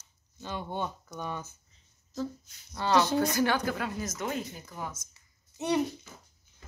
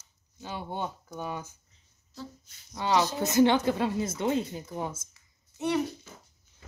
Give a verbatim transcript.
Ого, клас. Тут а, пташенятка прям гніздо їхнє, клас. І